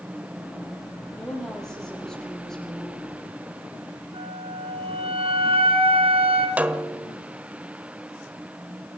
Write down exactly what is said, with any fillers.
No analysis of his dream was made.